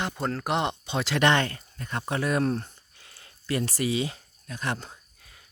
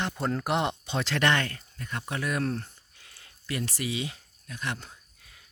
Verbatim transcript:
ผลก็พอใช้ได้นะครับก็เริ่มเปลี่ยนสีนะครับ